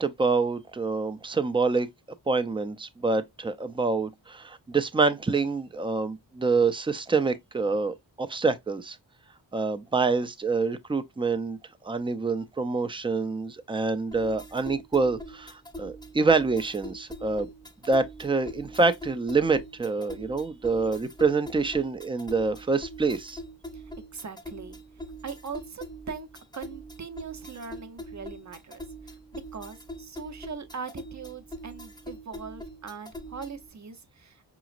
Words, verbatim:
about uh, symbolic appointments, but about dismantling um, the systemic uh, obstacles, uh, biased uh, recruitment, uneven promotions, and uh, unequal uh, evaluations uh, that, uh, in fact, limit, uh, you know, the representation in the first place. Exactly. I also think continuous learning really matters because social attitudes and evolve and policies